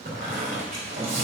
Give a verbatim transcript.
(no speech)